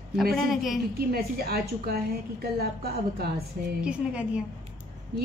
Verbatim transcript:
Message, क्योंकि message आ चुका है कि कल आपका अवकाश है। किसने कह दिया?